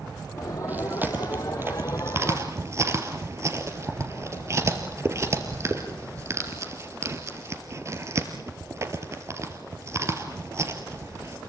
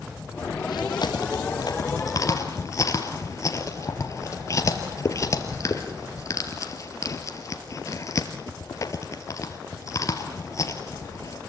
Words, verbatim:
(no speech)